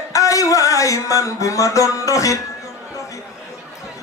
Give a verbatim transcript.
ay waay man bu ma doon doxit